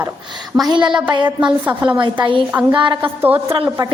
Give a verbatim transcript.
మహిళల ప్రయత్నాలు సఫలమవుతాయి. అంగారక స్తోత్రాలు పఠి